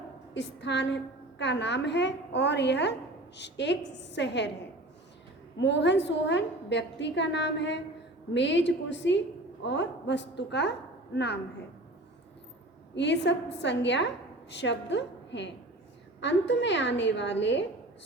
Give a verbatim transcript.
स्थान का नाम है और यह एक शहर है। मोहन सोहन व्यक्ति का नाम है। मेज कुर्सी और वस्तु का नाम है। ये सब संज्ञा शब्द हैं। अंत में आने वाले